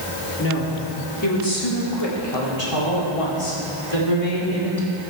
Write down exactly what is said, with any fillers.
No, he would sooner quit Helen Tall at once than remain in it.